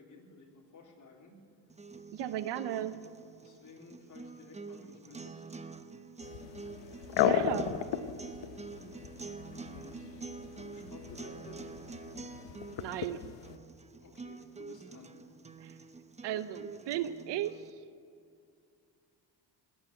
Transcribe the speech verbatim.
beginnen, würde ich mal vorschlagen. Ja, sehr gerne. Deswegen fange ich direkt mal mit dem an. Ja. Nein. Also bin ich